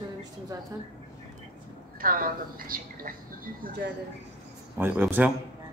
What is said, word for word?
söylemiştim zaten. Tamam, anladım. Teşekkürler. Rica ederim. 여보세요?